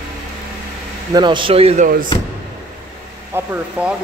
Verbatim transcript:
And then I'll show you those upper fog